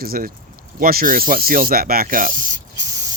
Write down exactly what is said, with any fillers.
because the washer is what seals that back up.